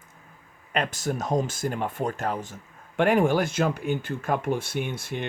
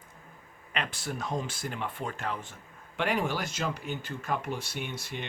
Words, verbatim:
Epson Home Cinema four thousand. But anyway, let's jump into a couple of scenes here.